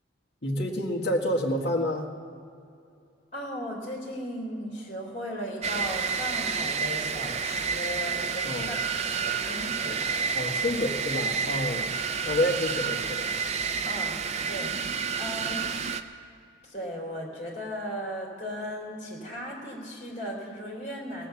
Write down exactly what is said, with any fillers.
你最近在做什么饭吗？啊，我最近学会了一道上海的小吃，一个哦，叫小春卷。哦，春卷是吗？哦，那我也挺喜欢吃的。嗯，对，嗯，对，我觉得跟其他地区的，比如说越南。